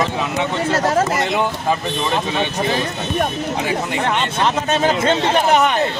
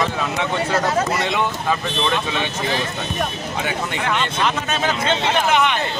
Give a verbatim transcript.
রান্না করছিল একটা ফোন এলো, তারপরে দৌড়ে চলে গেছে অবস্থায়। আর এখন এখানে এসে